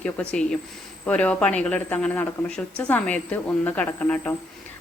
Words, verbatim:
ഒക്കെ ചെയ്യും, ഓരോ പണികളെടുത്ത് അങ്ങനെ നടക്കും. പക്ഷെ ഉച്ച സമയത്ത് ഒന്ന് കിടക്കണം കേട്ടോ.